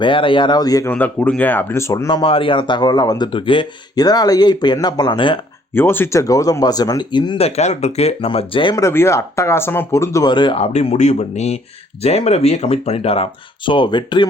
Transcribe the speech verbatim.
வேறு யாராவது இயக்குனர் தான் கொடுங்க அப்படின்னு சொன்ன மாதிரியான தகவலாம் வந்துட்டுருக்கு. இதனாலேயே இப்போ என்ன பண்ணலான்னு யோசித்த கௌதம் வாசுதேவன் இந்த கேரக்டருக்கு நம்ம ஜெயம் ரவியை அட்டகாசமாக பொருந்துவார் அப்படின்னு முடிவு பண்ணி ஜெயம் ரவியை கமிட் பண்ணிட்டாராம். ஸோ வெற்றி